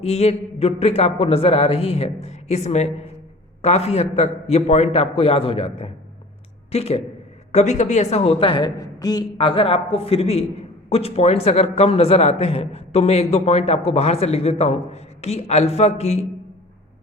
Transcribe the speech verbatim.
ये जो ट्रिक आपको नज़र आ रही है इसमें काफ़ी हद तक ये पॉइंट आपको याद हो जाते हैं। ठीक है, कभी कभी ऐसा होता है कि अगर आपको फिर भी कुछ पॉइंट्स अगर कम नज़र आते हैं तो मैं एक दो पॉइंट आपको बाहर से लिख देता हूँ कि अल्फ़ा की